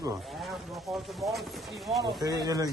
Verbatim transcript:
Este